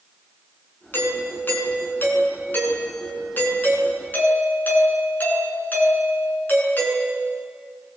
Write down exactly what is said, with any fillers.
(no speech)